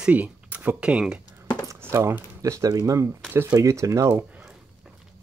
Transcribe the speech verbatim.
C for king. So just to remember, just for you to know,